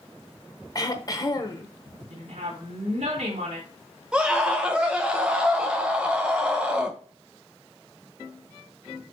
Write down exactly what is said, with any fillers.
Didn't have no name on it.